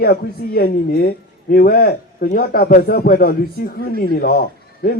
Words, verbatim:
呀，估计也你呢，因为个鸟大本身回到六七后年了，没